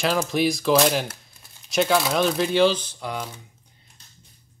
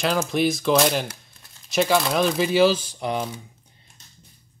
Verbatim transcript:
channel, please go ahead and check out my other videos. Um,